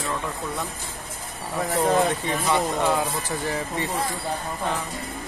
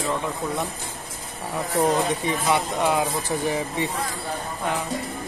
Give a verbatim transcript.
Order করলাম। তো দেখি ভাত আর হচ্ছে যে বিফ